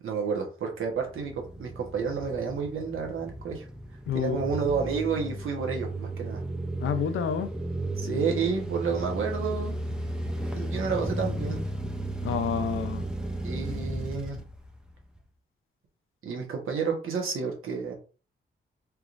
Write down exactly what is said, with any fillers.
No me acuerdo, porque aparte mi co- mis compañeros no me caían muy bien, la verdad, en el colegio. Tenía como No. uno o dos amigos y fui por ellos, más que nada. Ah, puta, vos. Sí, y por lo que me acuerdo, yo no la pasé tan bien. Ah, Y, y mis compañeros quizás sí, porque